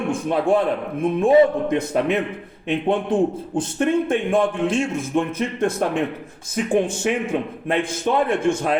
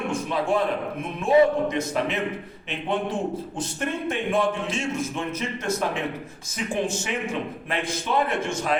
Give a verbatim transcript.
Agora, no Novo Testamento, enquanto os trinta e nove livros do Antigo Testamento se concentram na história de Israel,